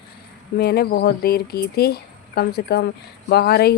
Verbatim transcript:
मैंने बहुत देर की थी, कम से कम बाहर ही